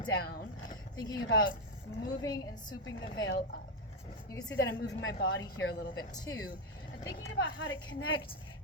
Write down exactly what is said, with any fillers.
down, thinking about moving and swooping the veil up. You can see that I'm moving my body here a little bit too, and thinking about how to connect